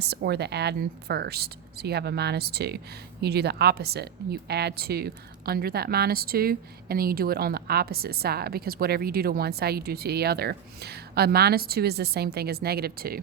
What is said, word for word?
or the adding first. So you have a minus two. You do the opposite. You add two under that minus two, and then you do it on the opposite side, because whatever you do to one side, you do to the other. A minus two is the same thing as negative two.